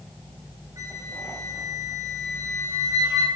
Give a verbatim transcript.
(no speech)